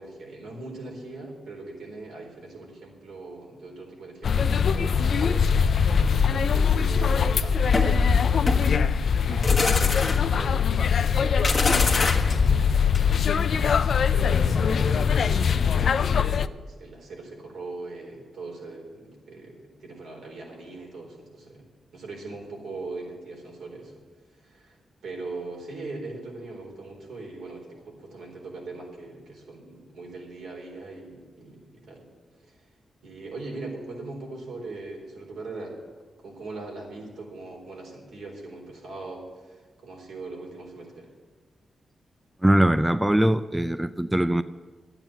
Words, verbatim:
energía. Y no es mucha energía, pero lo que tiene, a diferencia, por ejemplo, de otro tipo de energía. The book is huge, and I don't know which part it's like uh, complete. Yeah. Oye, sure you go for it, el acero se corroe, todo se, eh, tiene bueno, la vía marina y todo eso. Entonces, nosotros hicimos un poco de investigación sobre eso. Pero sí, es entretenido, me gustó mucho y bueno, justamente toca temas que, que son muy del día a día y, y, y tal. Y oye, mira, pues cuéntame un poco sobre, sobre tu carrera, cómo, cómo la, la has visto, cómo, cómo la has sentido, ha sido muy pesado, cómo ha sido los últimos semestres. Bueno, la verdad, Pablo, eh, respecto a lo que me